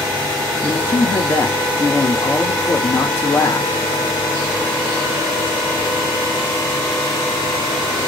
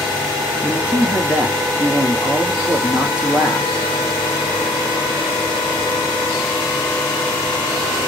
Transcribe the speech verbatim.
When the king heard that, he warned all the court not to laugh.